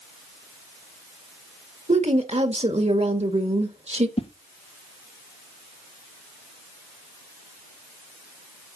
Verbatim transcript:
Looking absently around the room, she...